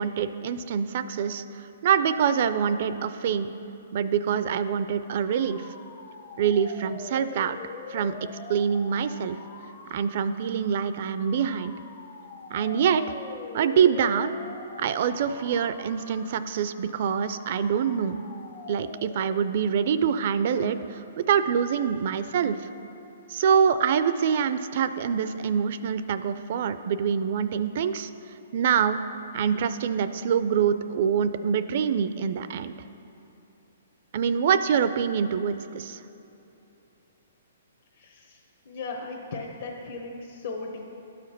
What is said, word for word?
wanted instant success, not because I wanted a fame, but because I wanted a relief. Relief from self doubt, from explaining myself, and from feeling like I am behind. And yet, uh, deep down, I also fear instant success because I don't know, like if I would be ready to handle it without losing myself. So I would say I'm stuck in this emotional tug of war between wanting things now and trusting that slow growth won't betray me in the end. I mean, what's your opinion towards this? Yeah, I get that feeling so deep.